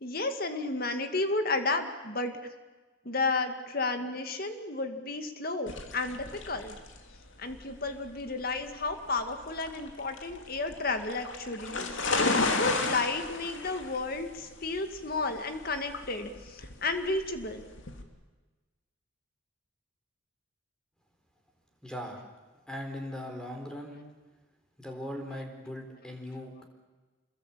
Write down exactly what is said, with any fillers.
Yes, and humanity would adapt, but the transition would be slow and difficult, and people would be realize how powerful and important air travel actually is. Because flight make the world feel small and connected and reachable. Yeah, and in the long run, the world might build a new